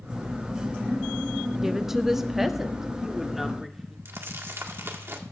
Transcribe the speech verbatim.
Give it to this peasant. He would not refuse.